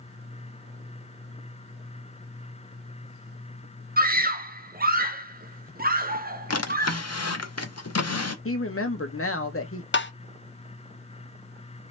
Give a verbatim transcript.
He remembered now that he